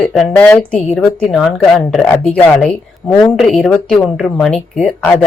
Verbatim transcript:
இரண்டாயிரத்தி இருபத்தி நான்கு அன்று அதிகாலை மூன்று இருபத்தி ஒன்று மணிக்கு அது